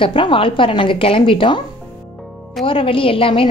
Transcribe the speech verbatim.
அதுக்கப்புறம் வால்பாறை நாங்கள் கிளம்பிட்டோம். போகிற வழி எல்லாமே